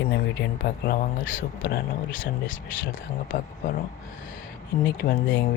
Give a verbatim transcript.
என்ன வீடியோன்னு பார்க்கலாம் வாங்க. சூப்பரான ஒரு சண்டே ஸ்பெஷல் தாங்க பார்க்க போகிறோம். இன்றைக்கி வந்து எங்கள்